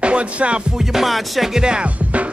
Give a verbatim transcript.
One time for your mind, check it out.